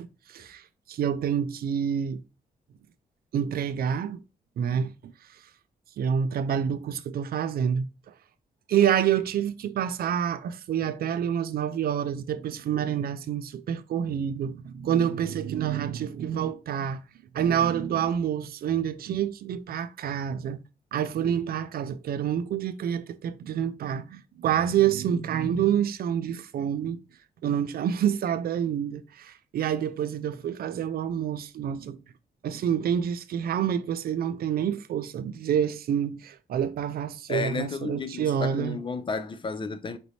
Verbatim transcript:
que eu tenho que entregar, né? Que é um trabalho do curso que eu estou fazendo. E aí eu tive que passar, fui até ali umas nove horas, depois fui merendar assim, super corrido. Quando eu pensei que não, já tive que voltar. Aí na hora do almoço eu ainda tinha que limpar a casa. Aí fui limpar a casa, porque era o único dia que eu ia ter tempo de limpar. Quase assim, caindo no chão de fome. Eu não tinha almoçado ainda. E aí depois ainda fui fazer o almoço. Nossa, assim, tem dias que realmente você não tem nem força de dizer assim, olha pra É, vassoura, a né? Todo vassoura dia que te você tá olha. com vontade de fazer determin-